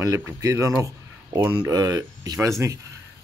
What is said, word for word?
Mein Laptop geht da noch und äh, ich weiß nicht,